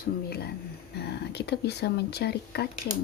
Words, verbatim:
sembilan. Nah, kita bisa mencari kacang.